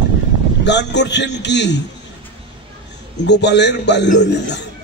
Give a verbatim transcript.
গান করছেন কি? গোপালের বাল্যলীলা।